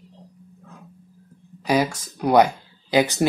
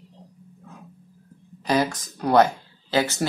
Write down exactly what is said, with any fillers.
x Y, x